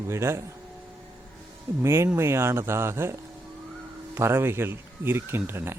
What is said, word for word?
விட மேன்மையானதாக பறவைகள் இருக்கின்றன.